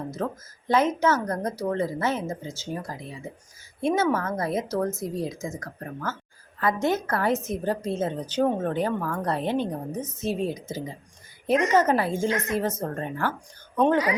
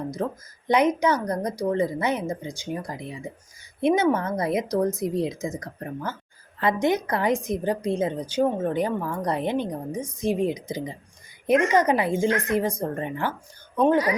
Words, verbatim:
வந்துடும். லைட்டாக அங்கங்கே தோல் இருந்தால் எந்த பிரச்சனையும் கிடையாது. இந்த மாங்காயை தோல் சீவி எடுத்ததுக்கப்புறமா அதே காய் சீவிர பீலர் வச்சு உங்களுடைய மாங்காயை நீங்கள் வந்து சீவி எடுத்துருங்க. எதுக்காக நான் இதில் சீவ சொல்கிறேன்னா, உங்களுக்கு